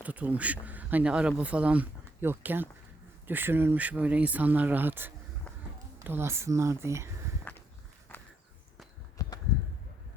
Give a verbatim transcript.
tutulmuş. Hani araba falan yokken düşünülmüş böyle insanlar rahat dolaşsınlar diye.